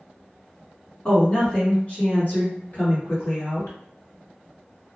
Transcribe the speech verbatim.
"Oh, nothing," she answered, coming quickly out.